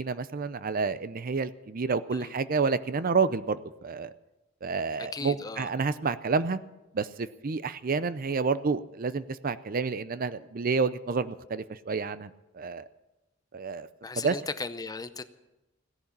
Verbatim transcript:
هنا مثلًا على إن هي الكبيرة وكل حاجة، ولكن أنا راجل برضه ف ف مم أكيد أ آه. أنا هاسمع كلامها، بس في أحيانًا هي برضه لازم تسمع كلامي، لإن أنا ليّا وجهة نظر مختلفة شوية عنها، ف ف ف بحيث فده إن ش أنت كان يعني أنت